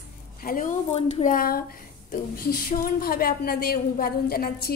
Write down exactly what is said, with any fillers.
hello বন্ধুরা, তো ভীষণভাবে আপনাদের অভিবাদন জানাচ্ছি